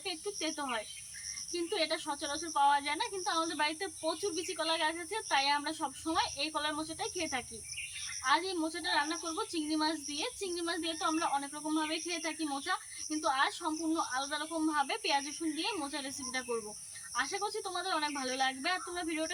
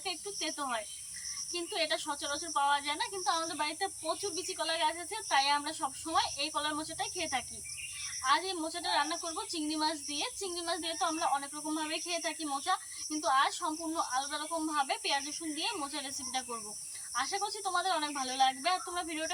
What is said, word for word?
একটু তেতো হয়, কিন্তু এটা সচরাচর পাওয়া যায় না। কিন্তু আমাদের বাড়িতে প্রচুর বিচি কলা গাছ আছে, তাই আমরা সব সময় এই কলার মোচাটাই খেয়ে থাকি। আজ এই মোচাটা রান্না করব চিংড়ি মাছ দিয়ে। চিংড়ি মাছ দিয়ে তো আমরা অনেক রকমভাবে খেয়ে থাকি মোচা, কিন্তু আজ সম্পূর্ণ আলাদা রকমভাবে পেঁয়াজ রসুন দিয়ে মোচা রেসিপিটা করব। আশা করছি তোমাদের অনেক ভালো লাগবে। আর তোমরা ভিডিওটা